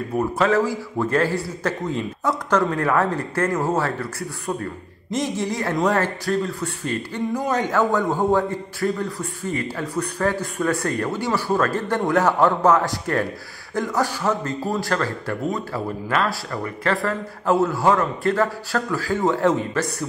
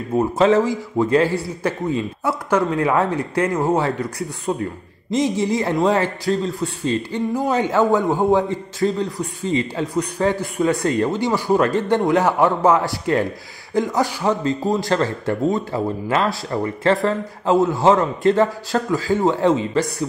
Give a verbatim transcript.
بول قلوي وجاهز للتكوين اكتر من العامل الثاني وهو هيدروكسيد الصوديوم. نيجي لانواع التريبل فوسفيت. النوع الاول وهو التريبل فوسفيت، الفوسفات الثلاثيه، ودي مشهوره جدا ولها اربع اشكال. الاشهر بيكون شبه التابوت او النعش او الكفن او الهرم كده، شكله حلو قوي بس